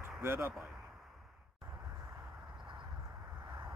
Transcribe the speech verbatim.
Wer dabei?